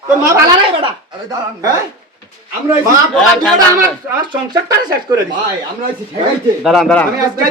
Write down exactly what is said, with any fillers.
তোর মা ভালো নাই বেটা আরে দাঁড়ান হ্যাঁ আমরা মা বাবা দুটো আমার সংসারটা শেষ করে দিই ভাই আমরা আছি ঠেকাইতে দাঁড়ান দাঁড়ান আমি আজকে